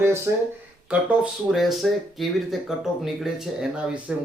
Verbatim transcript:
રહેશે, cut off શું રહેશે, કેવી રીતે કટ ઓફ નીકળે છે એના વિશે